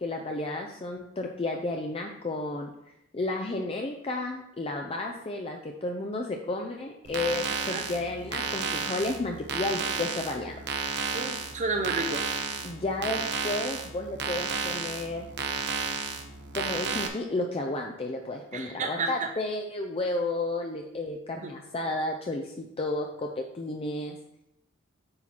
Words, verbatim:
que las baleadas son tortillas de harina con la genérica, la base, la que todo el mundo se come, es tortilla de harina con frijoles, mantequilla y queso rallado. Suena muy rico. Ya después vos le puedes poner, como dicen aquí, lo que aguante. Le puedes poner aguacate, huevo, le- eh, carne asada, choricitos, copetines.